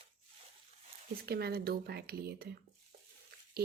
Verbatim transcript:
इसके मैंने दो पैक लिए थे।